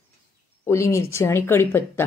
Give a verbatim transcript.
ओली मिरची आणि कढीपत्ता